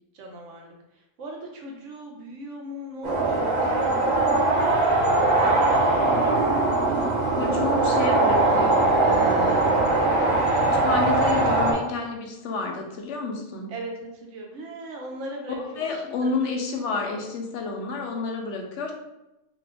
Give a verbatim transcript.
Bir canavarlık. Bu arada çocuğu büyüyor mu? Ne oluyor? Bu çok şey bırakıyor. Kütüphanede görme engelli birisi vardı, hatırlıyor musun? Evet, hatırlıyorum. He, onlara O bırakıyor ve şimdi. onun eşi var, eşcinsel onlar, onlara bırakıyor.